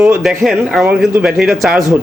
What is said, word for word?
তো দেখেন আমার কিন্তু ব্যাটারিটা চার্জ হচ্ছে।